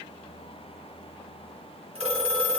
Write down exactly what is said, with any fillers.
(no speech)